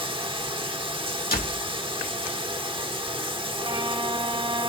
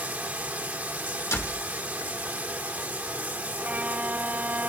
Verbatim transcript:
(no speech)